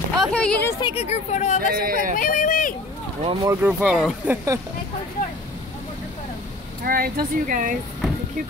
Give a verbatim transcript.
Oh, can you just take a group photo of us real quick? Wait, wait, wait! One more group photo. Hey, close the door. One more group photo. Alright, just you guys. The cute